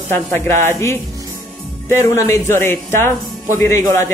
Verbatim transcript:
ottanta gradi per una mezz'oretta, poi vi regolate